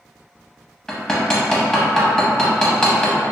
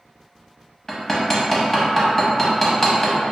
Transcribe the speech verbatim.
(no speech)